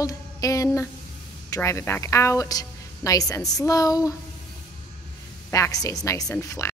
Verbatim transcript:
in, drive it back out, nice and slow. Back stays nice and flat.